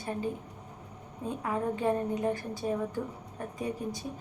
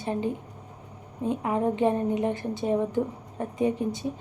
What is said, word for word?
చండి మీ ఆరోగ్యాన్ని నిర్లక్ష్యం చేయవద్దు. ప్రత్యేకించి